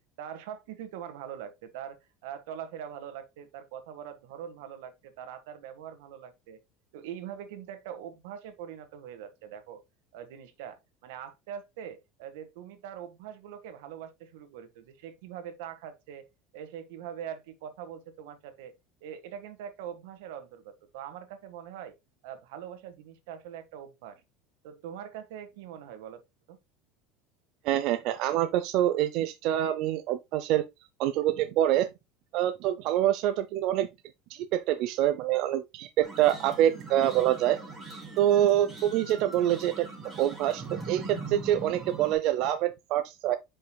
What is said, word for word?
তার সবকিছুই তোমার ভালো লাগছে, তার আহ, চলাফেরা ভালো লাগছে, তার কথা বলার ধরন ভালো লাগছে, তার আচার ব্যবহার ভালো লাগছে। তো এইভাবে কিন্তু একটা অভ্যাসে পরিণত হয়ে যাচ্ছে, দেখো আহ, জিনিসটা মানে আস্তে আস্তে আহ, যে তুমি তার অভ্যাসগুলোকে ভালোবাসতে শুরু করেছো, যে সে কিভাবে চা খাচ্ছে, এ, সে কিভাবে আর কি কথা বলছে তোমার সাথে। এ- এটা কিন্তু একটা অভ্যাসের অন্তর্গত। তো আমার কাছে মনে হয় আহ, ভালোবাসা জিনিসটা আসলে একটা অভ্যাস। তো তোমার কাছে কি মনে হয় বলো তো? হ্যাঁ, হ্যাঁ, হ্যাঁ, আমার কাছেও এই জিনিসটা উম, অভ্যাসের অন্তর্গত পড়ে। আহ, তো ভালোবাসাটা কিন্তু অনেক ডিপ একটা বিষয়, মানে অনেক ডিপ একটা আবেগ আহ, বলা যায়। তো তুমি যেটা বললে যে এটা একটা অভ্যাস, তো এই ক্ষেত্রে যে অনেকে বলে যে লাভ এট ফার্স্ট সাইট,